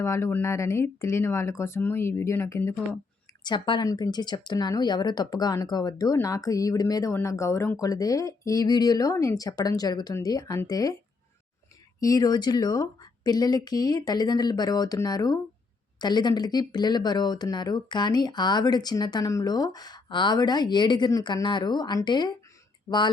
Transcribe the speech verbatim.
వాళ్ళు ఉన్నారని తెలియని వాళ్ళ కోసము ఈ వీడియో నాకు ఎందుకో చెప్పాలనిపించి చెప్తున్నాను. ఎవరు తప్పుగా అనుకోవద్దు. నాకు ఈవిడ మీద ఉన్న గౌరవం కొలదే ఈ వీడియోలో నేను చెప్పడం జరుగుతుంది అంతే. ఈ రోజుల్లో పిల్లలకి తల్లిదండ్రులు బరువు అవుతున్నారు, తల్లిదండ్రులకి పిల్లలు బరువు అవుతున్నారు. కానీ ఆవిడ చిన్నతనంలో ఆవిడ ఏడుగురిని కన్నారు. అంటే వాళ్ళ